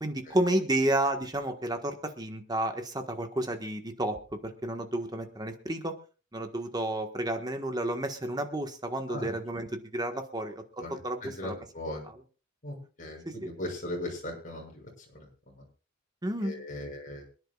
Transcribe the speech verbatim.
Quindi come idea, diciamo che la torta finta è stata qualcosa di di top, perché non ho dovuto metterla nel frigo, non ho dovuto fregarmene nulla, l'ho messa in una busta, quando d era Ah. il momento di tirarla fuori ho ho L'hai tolto la l'hai busta e l'ho tirata messa sul fuori. tavolo. Okay, Sì, quindi sì. può essere questa anche una motivazione, insomma. Mh-mh. Ehm